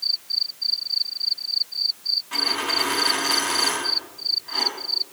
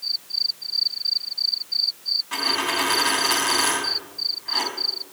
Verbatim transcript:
(no speech)